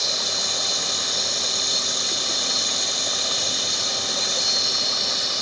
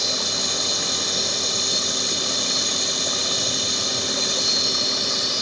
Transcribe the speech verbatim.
(no speech)